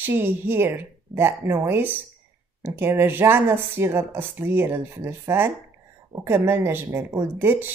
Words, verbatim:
she hear that noise. okay. رجعنا الصيغة الأصلية للفعل. وكمان نجم نقول did